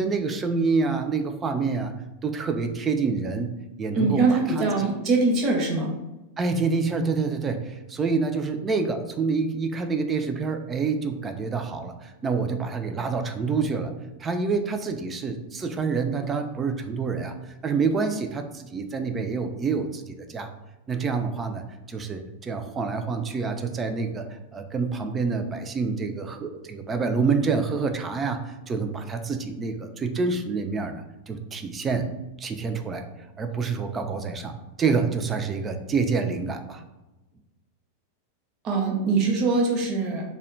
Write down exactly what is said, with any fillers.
那个声音啊，那个画面啊，都特别贴近人，也能嗯，够让它比把它较接地气儿是吗？哎，接地气儿，对对对对。所以呢，就是那个从那一一看那个电视片儿，哎，就感觉到好了，那我就把他给拉到成都去了。他因为他自己是四川人，但他不是成都人啊，但是没关系，他自己在那边也有也有自己的家。那这样的话呢，就是这样晃来晃去啊，就在那个呃跟旁边的百姓这个喝这个摆摆龙门阵、喝喝茶呀，就能把他自己那个最真实的那面儿呢，就体现体现出来，而不是说高高在上。这个就算是一个借鉴灵感吧。哦，你是说就是